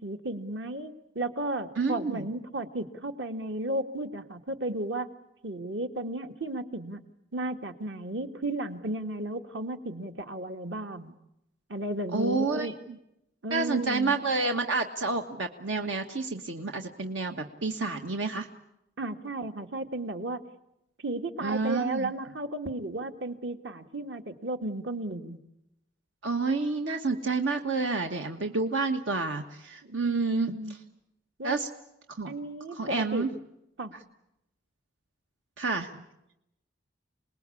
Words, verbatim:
ผีสิงไหมแล้วก็ถอืมอดเหมือนถอดจิตเข้าไปในโลกมืดอะค่ะเพื่อไปดูว่าผีตอนเนี้ยที่มาสิงอะมาจากไหนพื้นหลังเป็นยังไงแล้วเขามาสิงเนี่ยจะเอาอะไรบ้างอะไรแบบโอ้นี้ยอืน่าสนใจมากเลม ยมันอาจจะออกแบบแนวแนวที่สิงสิงมันอาจจะเป็นแนวแบบปีศาจงี้ไหมคะอ่าใช่ค่ะใช่เป็นแบบว่าผีที่อ่ตายไปแล้วแล้วามาเข้าก็มีหรือว่าเป็นปีศาจที่มาจากโลกหนึ่งก็มีโอ้ยน่าสนใจมากเลยอ่ะเดี๋ยวแอมไปดูบ้างดีกว่าอืมแล้วแล้วของอันนี้ของแอมปกติค่ะค่ะ